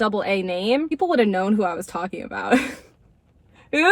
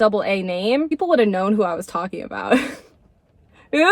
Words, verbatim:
double A name, people would have known who I was talking about.